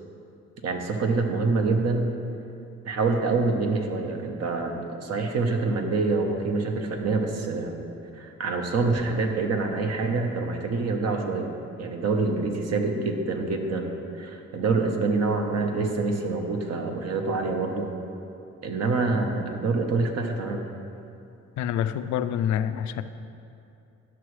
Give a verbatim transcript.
يعني الصفقة دي كانت مهمة جدا، تحاول تقوم الدنيا شوية. انت صحيح في مشاكل مادية وفي مشاكل فنية، بس على مستوى المشاهدات بعيدا عن أي حاجة كانوا محتاجين يرجعوا شوية. يعني الدوري الإنجليزي ثابت جدا جدا، الدوري الأسباني نوعا ما لسه ميسي موجود فمشاهداته عالية برضه، إنما الدوري الإيطالي اختفى تماما. انا بشوف برضو ان عشان